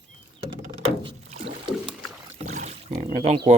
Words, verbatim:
ไม่ต้องกลัว